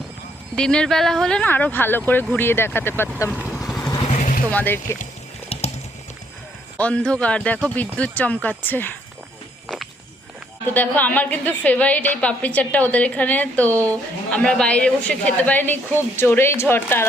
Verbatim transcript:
দিনের বেলা হলে না আরো ভালো করে ঘুরিয়ে দেখাতে পারতাম তোমাদেরকে। অন্ধকার, দেখো বিদ্যুৎ চমকাচ্ছে। তো দেখো আমার কিন্তু ফেভারিট এই পাপড়ি চাটটা ওদের এখানে। তো আমরা বাইরে বসে খেতে পারিনি, খুব জোরেই ঝড়টা